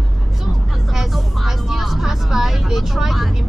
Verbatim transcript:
So as, as years pass by, they try to